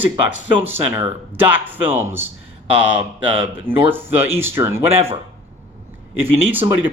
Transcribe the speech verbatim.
Music Box, Film Center, Doc Films, uh, uh, Northeastern, whatever. If you need somebody to